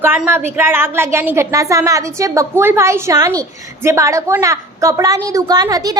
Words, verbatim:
દુકાનમાં વિકરાળ આગ લાગ્યાની ઘટના સામે આવી છે. બકુલભાઈ શાહની જે બાળકોના કપડાની દુકાન હતી